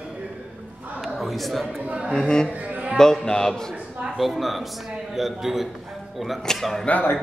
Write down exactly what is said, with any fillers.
Oh, he's stuck. Mm-hmm. Both knobs. Both knobs. You gotta do it. Well, not sorry, not like